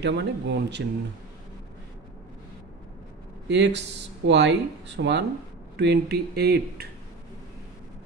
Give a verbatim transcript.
এটা মানে গুণ চিহ্ন x y সমান টোয়েন্টি এইট